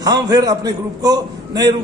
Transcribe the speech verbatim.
हम फिर अपने ग्रुप को नए रूप